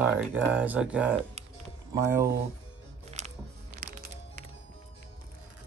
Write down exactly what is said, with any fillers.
Alright guys, I got my old